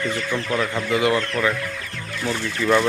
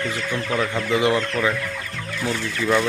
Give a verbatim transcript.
কিছুক্ষণ পরে খাদ্য দেওয়ার পরে মুরগি কীভাবে